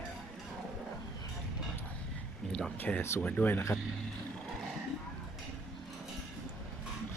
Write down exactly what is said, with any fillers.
มีดอกแคร์สวยด้วยนะครับ